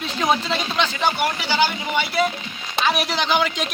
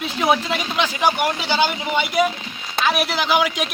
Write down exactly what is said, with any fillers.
বৃষ্টি হচ্ছে নাকি তোমরা সেটাও কমেন্টে জানাবে নেবো ভাইকে। আর এই যে দেখো আমরা কে